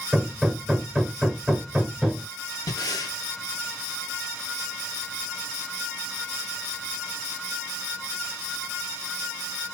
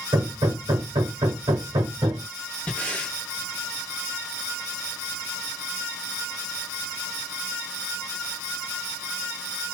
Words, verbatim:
(no speech)